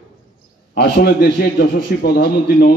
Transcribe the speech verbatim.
আসলে দেশের যশস্বী প্রধানমন্ত্রী